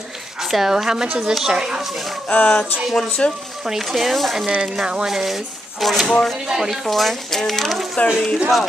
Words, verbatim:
So how much is this shirt? Uh, twenty-two. twenty-two, and then that one is forty-four. forty-four. And thirty-five.